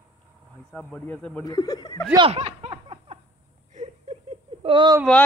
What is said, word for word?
भाई साहब बढ़िया से बढ़िया। ओ भाई